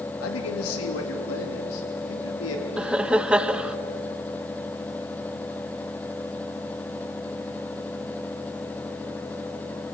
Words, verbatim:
I begin to see what your plan is. At the end.